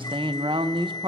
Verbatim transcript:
staying around these parts.